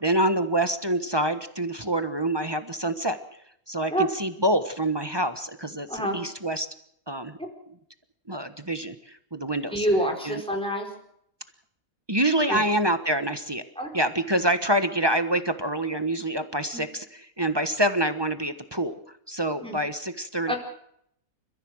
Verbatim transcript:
Then on the western side through the Florida room, I have the sunset. So I can Yeah. see both from my house because it's an Uh-huh. east-west um, Yep. uh, division with the Do windows. you watch the And sunrise? usually I Like am out there and I see it. okay. Yeah, because I try to get I wake up early. I'm usually up by Mm. six, and by seven I want to be at the pool. So Mm. by six thirty Okay.